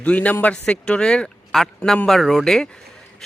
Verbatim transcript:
দুই নাম্বার সেক্টরের আট নাম্বার রোডে